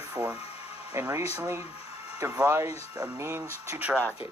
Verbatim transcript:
for, and recently devised a means to track it.